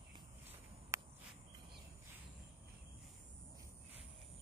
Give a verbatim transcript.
(no speech)